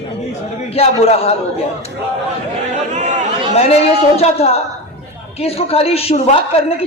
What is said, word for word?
क्या बुरा हाल हो गया। मैंने ये सोचा था कि इसको खाली शुरुआत करने की